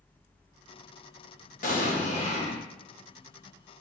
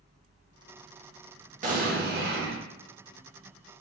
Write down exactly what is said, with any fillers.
(no speech)